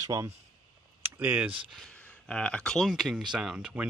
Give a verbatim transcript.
This one is uh, a clunking sound when